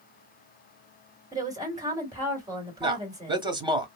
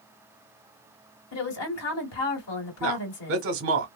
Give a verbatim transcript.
But it was uncommon powerful in the provinces. No, that's a smart.